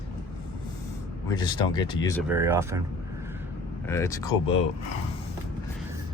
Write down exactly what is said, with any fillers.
We just don't get to use it very often. Uh, it's a cool boat.